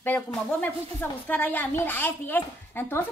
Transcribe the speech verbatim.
Pero como vos me fuiste a buscar allá, mira, este y este, entonces